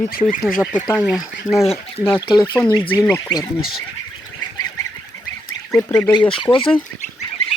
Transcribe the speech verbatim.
Відповідь на запитання, на, на телефонний дзвінок, верніше. Ти продаєш кози?